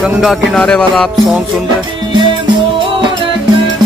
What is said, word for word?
गंगा किनारे वाला आप सॉन्ग सुन रहे हैं।